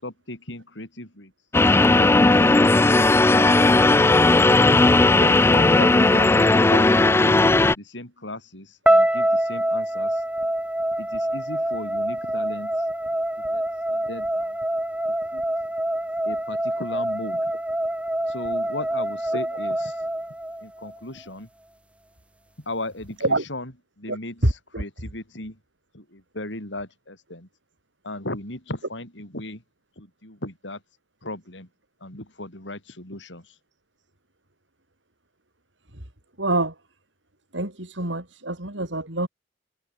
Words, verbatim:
Stop taking creative risks. The same classes and give the same answers, it is easy for unique talents to get sanded down to fit a particular mold. So, what I would say is, in conclusion, our education limits creativity to a very large extent, and we need to find a way to deal with that problem and look for the right solutions. Wow. Thank you so much. As much as I'd love